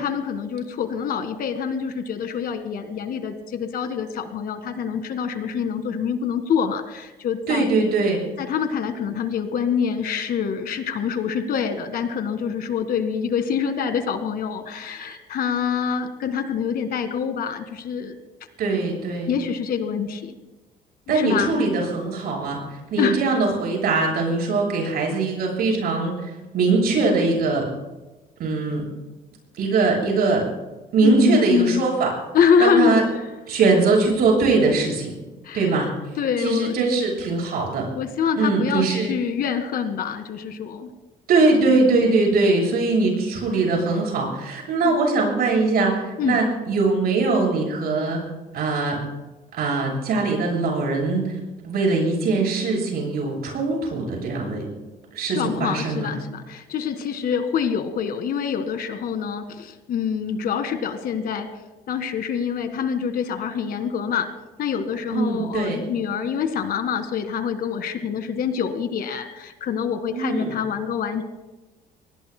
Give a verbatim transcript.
他们可能就是错，可能老一辈他们就是觉得说要严严厉的这个教这个小朋友，他才能知道什么事情能做，什么事情不能做嘛。就在对对对。在他们看来，可能他们这个观念是是成熟是对的，但可能就是说对于一个新生代的小朋友，他跟他可能有点代沟吧，就是对对。也许是这个问题。但你处理得很好啊，你这样的回答等于说给孩子一个非常明确的一个嗯，一个一个明确的一个说法，让他选择去做对的事情，对吗？对，其实真是挺好的。我希望他不要嗯，去怨恨吧，就是说。对对对对对，所以你处理得很好。那我想问一下，嗯。那有没有你和，呃，呃，家里的老人为了一件事情有冲突的这样的事情发状况，是吧生呢？是吧？就是其实会有会有，因为有的时候呢，嗯，主要是表现在当时是因为他们就是对小孩儿很严格嘛，那有的时嗯，候，呃，对。女儿因为想妈妈，所以她会跟我视频的时间久一点，可能我会看着她嗯。玩个玩